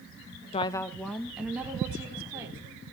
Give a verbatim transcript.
Drive out one, and another will take his place.